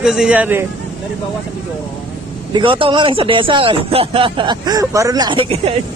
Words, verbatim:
Gusto rin. Dari bawah sampai dorong. Digotong orang sedesa kan. Baru naik.